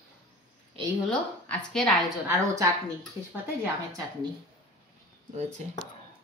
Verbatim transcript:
এই হলো আজকের আয়োজন। আরও চাটনি, শেষ পাতে যে আমের চাটনি রয়েছে।